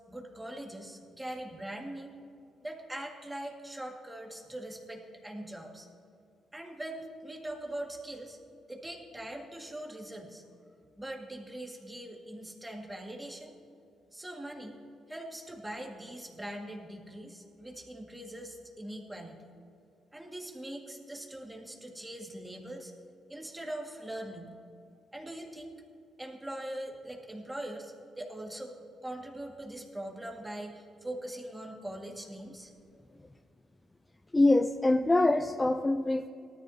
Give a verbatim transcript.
Good colleges carry brand name that act like shortcuts to respect and jobs. And when we talk about skills, they take time to show results. But degrees give instant validation. So money helps to buy these branded degrees which increases inequality. And this makes the students to chase labels instead of learning. And do you think employer like employers they also contribute to this problem by focusing on college names? Yes, employers often prefer